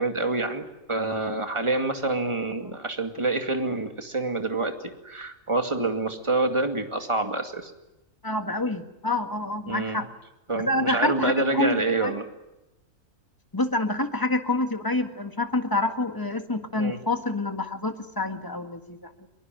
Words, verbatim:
جامد قوي يعني. فحاليا مثلا عشان تلاقي فيلم في السينما دلوقتي واصل للمستوى ده بيبقى صعب اساسا. صعب قوي. اه اه اه معاك حق. امم بس انا فمش عارف دخلت بقى ده حاجه راجع كوميدي لايه قريب. ولا. بص انا دخلت حاجه كوميدي قريب، مش عارفه انت تعرفه، آه، اسمه كان امم فاصل من اللحظات السعيده او اللذيذه.